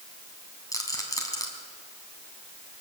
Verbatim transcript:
(no speech)